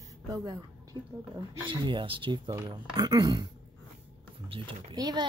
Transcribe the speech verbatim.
Bogo. Chief Bogo. Yes, Chief Bogo. From Zootopia. Viva!